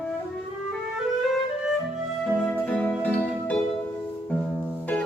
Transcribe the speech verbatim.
(no speech)